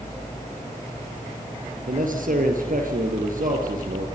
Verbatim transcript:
The necessary inspection of the results is